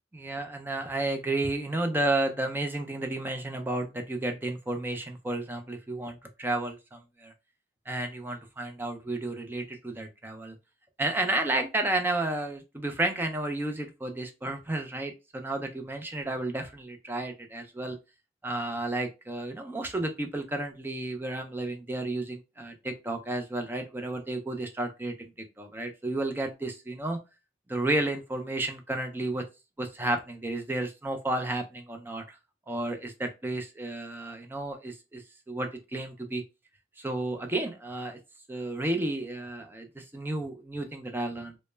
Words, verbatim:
Yeah, and uh, I agree. You know, the the amazing thing that you mentioned about that you get the information. For example, if you want to travel somewhere and you want to find out video related to that travel, and and I like that. I never, to be frank, I never use it for this purpose, right? So now that you mention it, I will definitely try it as well. Uh, like uh, you know, most of the people currently where I'm living, they are using uh, TikTok as well, right? Wherever they go, they start creating TikTok, right? So you will get this, you know, the real information currently what's what's happening there. Is there snowfall happening or not, or is that place uh, you know is is what it claimed to be. So again, uh, it's uh, really uh, this new new thing that I learned.